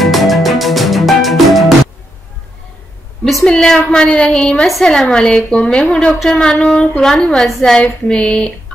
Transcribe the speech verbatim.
बिस्मिल्लाहिर्रहमानिर्रहीम। अस्सलाम वालेकुम। मैं हूँ डॉक्टर मानूर कुरानी वज़ाइफ में